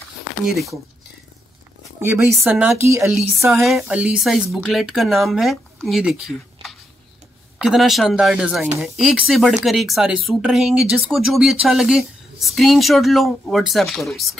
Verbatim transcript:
ये देखो, ये भाई सना की अलीसा है, अलीसा इस बुकलेट का नाम है। ये देखिए कितना शानदार डिजाइन है, एक से बढ़कर एक सारे सूट रहेंगे। जिसको जो भी अच्छा लगे स्क्रीनशॉट लो, व्हाट्सएप करो।